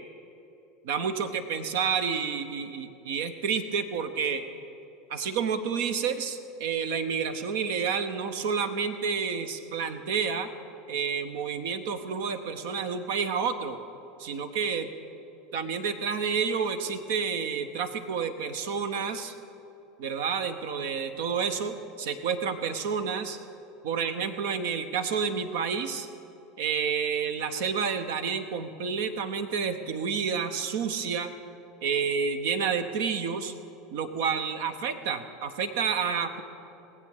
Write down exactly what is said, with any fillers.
da mucho que pensar y, y, y es triste porque, así como tú dices, eh, la inmigración ilegal no solamente plantea eh, movimiento o flujo de personas de un país a otro, sino que también detrás de ello existe tráfico de personas, ¿verdad? Dentro de todo eso, secuestran personas. Por ejemplo, en el caso de mi país, eh, la selva del Darién completamente destruida, sucia, eh, llena de trillos, lo cual afecta, afecta a